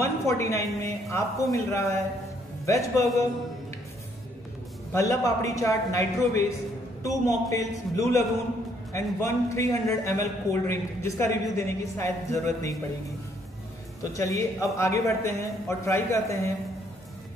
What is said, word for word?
One forty nine में आपको मिल रहा है veg burger, Bhalla papdi chaat, nitro base, to mocktails, blue lagoon and one three hundred M L cold drink, जिसका review देने की शायद जरूरत नहीं पड़ेगी। तो चलिए अब आगे बढ़ते हैं और ट्राई करते हैं